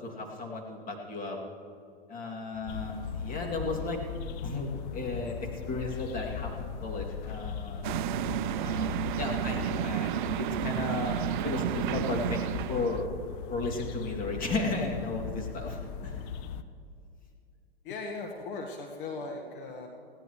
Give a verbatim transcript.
Look, have someone to back you up. Uh, yeah, that was like uh, experience that I have in college. Uh, yeah, I, uh, it's kind of philosophical, but thank you for for listening to me, Derek, and all of this stuff. Yeah, yeah, of course. I feel like uh,